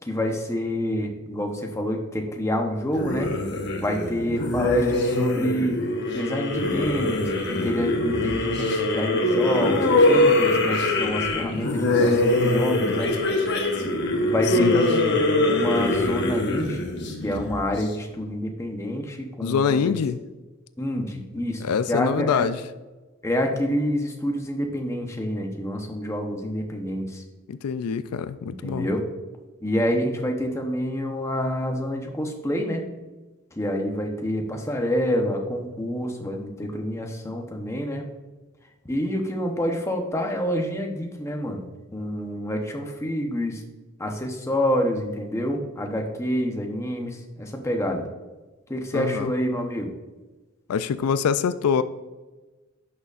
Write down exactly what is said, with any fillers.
que vai ser, igual você falou, que quer criar um jogo, né? Vai ter palestras sobre design de games, inteligência de jogos, quais são as ferramentas de jogos, né? Vai ter também uma zona indie, que é uma área de estudo independente. Com zona indie? Indie, isso. Essa é a novidade. É, é aqueles estúdios independentes aí, né? Que lançam jogos independentes. Entendi, cara. Muito Entendeu? bom. Entendeu? E aí a gente vai ter também a zona de cosplay, né? Que aí vai ter passarela, concurso, vai ter premiação também, né? E o que não pode faltar é a lojinha geek, né, mano? Um action figures, acessórios, entendeu? agá quês, animes, essa pegada. O que, que você uhum. achou aí, meu amigo? Acho que você acertou.